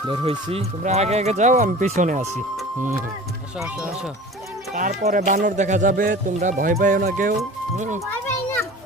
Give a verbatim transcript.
বের হইছি, তোমরা আগে আগে যাও, আমি পিছনে আসি। হুম আসো আসো আসো। তারপরে বানর দেখা যাবে, তোমরা ভয় পাইও না কেউ।